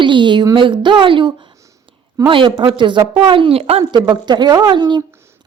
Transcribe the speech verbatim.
олією мигдалю, має протизапальні, антибактеріальні,